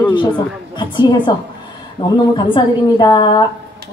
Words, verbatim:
주셔서 같이 해서 너무너무 감사드립니다.